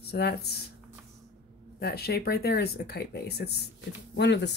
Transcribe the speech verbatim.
So that's, that shape right there is a kite base. It's, it's one of the